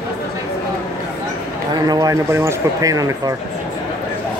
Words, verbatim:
I don't know why nobody wants to put paint on the car.